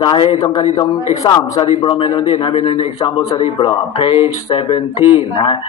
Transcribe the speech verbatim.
Dahil itong ganitong exam sa libro meron din, ha? Meron yung example sa libro, page seventeen. Ha?